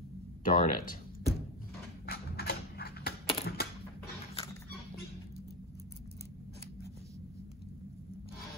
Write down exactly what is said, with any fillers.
Darn it.